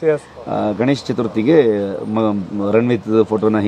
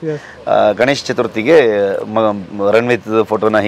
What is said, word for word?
ಗಣೇಶ್ ಚತುರ್ಥಿಗೆ ರಣವಿತ್ ಫೋಟೋನ